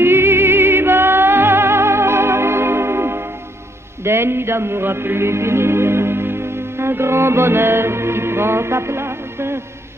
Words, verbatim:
Des nuits d'amour à plus finir, un grand bonheur qui prend sa place.